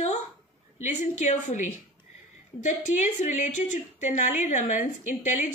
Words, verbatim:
So, listen carefully. The tales related to Tenali Raman's intelligence